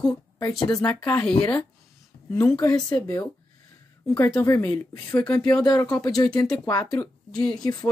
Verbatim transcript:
cinco partidas na carreira, nunca recebeu um cartão vermelho. Foi campeão da Eurocopa de oitenta e quatro, de, que foi